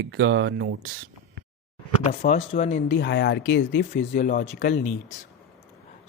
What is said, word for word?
uh, notes. The first one in the hierarchy is the physiological needs.